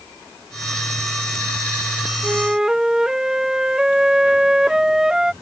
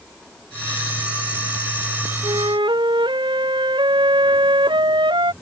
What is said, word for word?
(no speech)